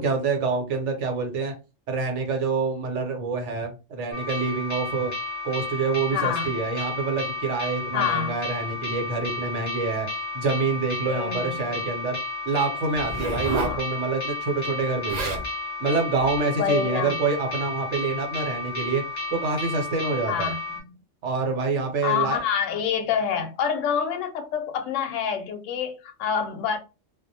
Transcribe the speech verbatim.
क्या होता है गांव के अंदर, क्या बोलते हैं, रहने का जो मतलब वो है, रहने का लिविंग ऑफ कॉस्ट जो है वो भी सस्ती हाँ है यहाँ पे। मतलब कि किराया इतना महंगा हाँ है रहने के लिए, घर इतने महंगे हैं। जमीन देख लो यहाँ पर शहर के अंदर लाखों में आती है भाई, लाखों में। मतलब इतने छोटे छोटे घर मिलते हैं। मतलब गांव में ऐसी चीज वही नहीं है, ना। अगर कोई अपना वहां पे लेना अपना रहने के लिए तो काफी सस्ते में हो जाता है। हाँ और भाई यहाँ पे आ, ला हाँ ये तो है। और गांव में ना सबका अपना है, क्योंकि